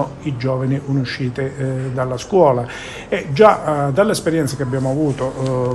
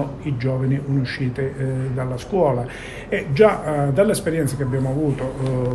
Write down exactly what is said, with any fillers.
i giovani usciti eh, dalla scuola. E già eh, dalle esperienze che abbiamo avuto eh,